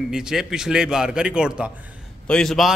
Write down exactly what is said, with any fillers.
नीचे पिछले बार का रिकॉर्ड था। तो इस बार